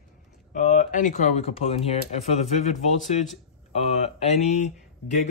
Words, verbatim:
Uh, any card we could pull in here. And for the Vivid Voltage, uh, any Giga